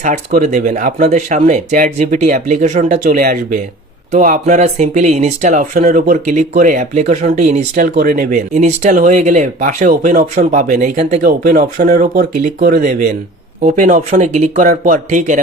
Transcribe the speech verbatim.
Search করে দেবেন, আপনাদের সামনে চ্যাট জিপিটি অ্যাপ্লিকেশনটা চলে আসবে। তো আপনারা সিম্পলি ইনস্টল অপশনের উপর ক্লিক করে অ্যাপ্লিকেশনটি ইনস্টল করে নেবেন। ইনস্টল হয়ে গেলে পাশে ওপেন অপশন পাবেন, এইখান থেকে ওপেন অপশনের উপর ক্লিক করে দেবেন। ওপেন অপশনে ক্লিক করার পর ঠিক